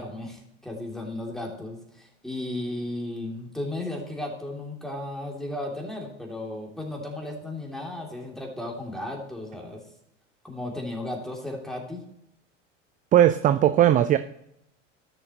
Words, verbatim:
que así son los gatos. Y tú me decías que gato nunca has llegado a tener, pero pues no te molestan ni nada, si has interactuado con gatos, has como tenido gatos cerca a ti. Pues tampoco demasiado.